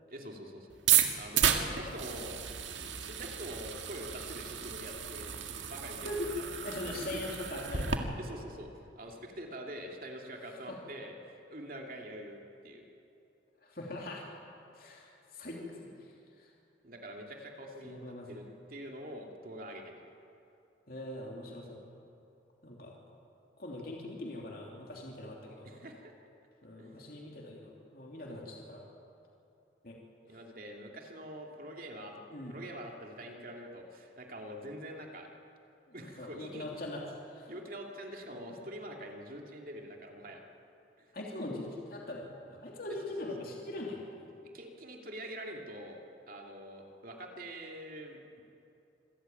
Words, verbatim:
え、そうそうそうそう。あの、そんな人を声を出してる人にやってるばかりで。え、その視点の人からね。え、そうそうそう。あの、スペクテーターで額の近く集まって、うんなんかんやるっていう。最悪ですね。だからめちゃくちゃ顔すぎになってるっていうのを動画上げてる。えー、面白そう。なんか、今度元気見てみようかな。昔見てなかったけど。うん、昔見てたけど、もう見なくなっちゃったから。ね。マジで昔のプロゲーマー、うん、プロゲーマーだった時代に比べると、なんかもう全然なんか、陽気なおっちゃんだった。陽気なおっちゃんでしかもストリーマー界の重鎮レベルだからもはや。あいつも重鎮だったら、あいつは重鎮なのか知ってるんだよ。決起に取り上げられると、あの、若手